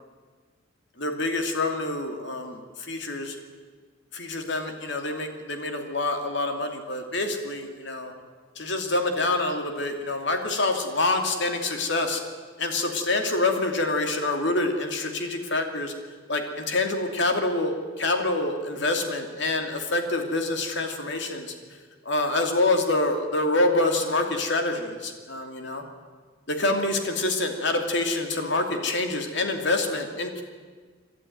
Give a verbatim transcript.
their biggest revenue um, features features them. You know, they make they made a lot a lot of money, but basically, you know, to just dumb it down a little bit, you know, Microsoft's long-standing success and substantial revenue generation are rooted in strategic factors like intangible capital, capital investment, and effective business transformations, uh, as well as their, their robust market strategies. Um, you know, the company's consistent adaptation to market changes and investment in